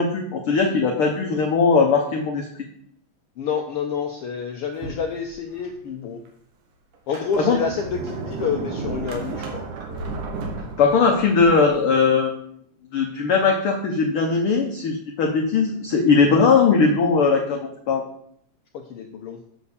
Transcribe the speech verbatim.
plus, pour te dire qu'il n'a pas dû vraiment marquer mon esprit. Non, non, non, c'est... J'avais, je l'avais essayé, puis bon. En gros, Par c'est contre... la scène de Kill Bill, mais sur une mouche. Par contre, un film de, euh, de, du même acteur que j'ai bien aimé, si je dis pas de bêtises, c'est... il est brun ou il est blond, euh, l'acteur dont tu parles? Je crois qu'il est blond.